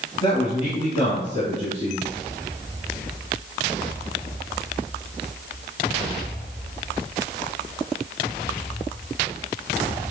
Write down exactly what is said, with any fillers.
That was neatly done, said the gypsy.